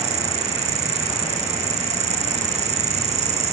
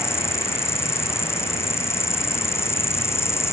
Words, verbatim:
(no speech)